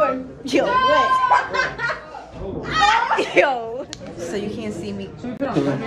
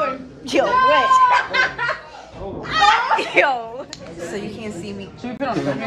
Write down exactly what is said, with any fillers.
Yo, what? Yo. So you can't see me.